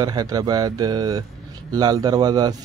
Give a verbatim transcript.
हैदराबाद लाल दरवाज़ा